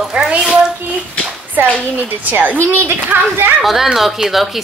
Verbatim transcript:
over me, Loki. So you need to chill. You need to calm down. Hold on, Loki. Loki.